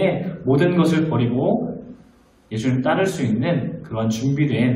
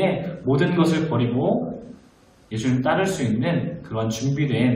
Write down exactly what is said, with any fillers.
모든 것을 버리고 예수님을 따를 수 있는 그런 준비된